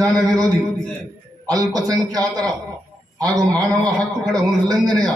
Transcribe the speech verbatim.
ಸಂವಿಧಾನ ವಿರೋಧಿ ಅಲ್ಪಸಂಖ್ಯಾತರ ಹಾಗೂ ಮಾನವ ಹಕ್ಕುಗಳ ಉಲ್ಲಂಘನೆಯ